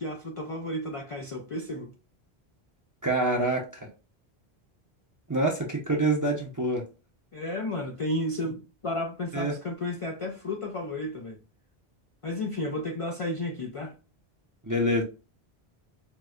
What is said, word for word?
que a fruta favorita da Caixa é o pêssego? Caraca. Nossa, que curiosidade boa. É, mano, tem. Se eu parar pra pensar, os É, campeões têm até fruta favorita, velho. Mas enfim, eu vou ter que dar uma saidinha aqui, tá? beleza.